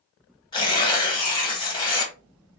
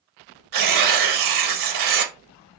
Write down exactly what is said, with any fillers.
(no speech)